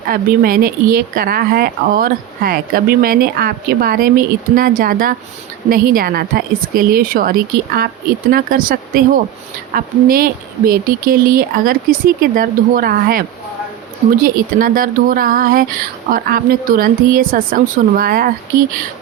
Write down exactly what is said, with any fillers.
अभी मैंने ये करा है और है, कभी मैंने आपके बारे में इतना ज़्यादा नहीं जाना था, इसके लिए सॉरी कि आप इतना कर सकते हो अपने बेटी के लिए। अगर किसी के दर्द हो रहा है, मुझे इतना दर्द हो रहा है और आपने तुरंत ही ये सत्संग सुनवाया कि